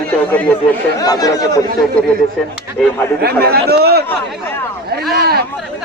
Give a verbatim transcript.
পরিচয় করিয়ে দিয়েছেন, মাগুরাকে পরিচয় করিয়ে দিয়েছেন এই হাডুডু খেলা।